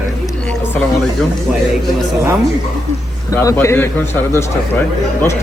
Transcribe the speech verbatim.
আসসালামু আলাইকুম। ওয়ালাইকুম আসসালাম। রাত বাজে এখন সাড়ে দশটা, প্রায় দশটা